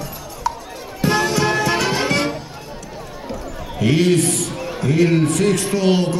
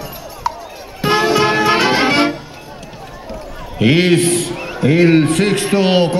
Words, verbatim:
Es el sexto